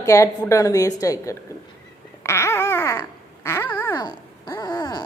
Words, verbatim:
Cat ഫുഡാണ് waste ആയി കിടക്കുന്നത്.